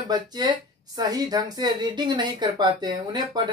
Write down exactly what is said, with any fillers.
बच्चे सही ढंग से रीडिंग नहीं कर पाते हैं, उन्हें पढ़